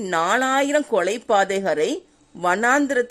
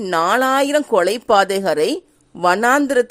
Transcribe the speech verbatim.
நாலாயிரம் கொலை பாதகரை வனாந்திரத்தில்